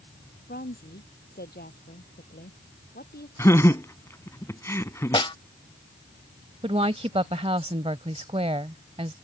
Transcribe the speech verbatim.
Francie, said Jasper quickly, what do you think? But why keep up a house in Berkeley Square, as